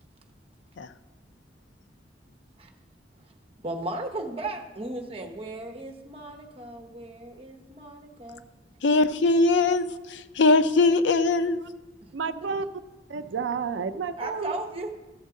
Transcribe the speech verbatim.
Yeah. But Monica's back. We were saying, where is Monica? Where is Monica? Here she is. Here she is. My father died. My father. I told you.